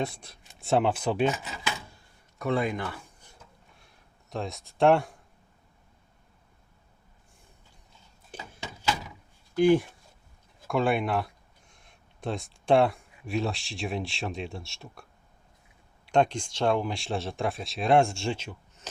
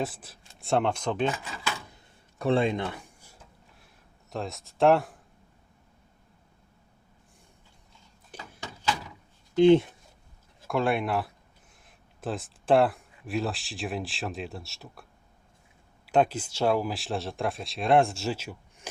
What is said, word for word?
jest sama w sobie. Kolejna to jest ta i kolejna to jest ta w ilości dziewięćdziesiąt jeden sztuk. Taki strzał myślę, że trafia się raz w życiu.